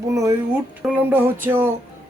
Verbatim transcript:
ওই উড প্রবলেমটা হচ্ছে ও